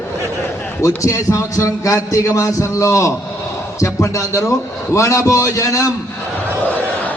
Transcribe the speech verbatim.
వచ్చే సంవత్సరం కార్తీక మాసంలో చెప్పండి అందరూ, వనభోజనం.